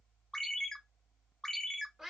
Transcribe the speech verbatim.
(no speech)